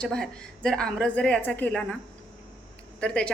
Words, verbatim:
बाहेर जर आमरस जर याचा केला ना तर त्याच्या